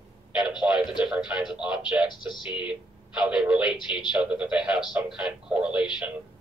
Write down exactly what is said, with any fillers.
and apply it to different kinds of objects to see how they relate to each other, that they have some kind of correlation.